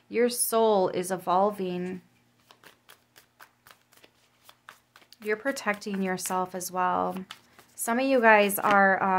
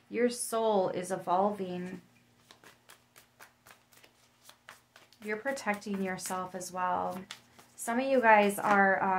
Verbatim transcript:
Your soul is evolving. You're protecting yourself as well. Some of you guys are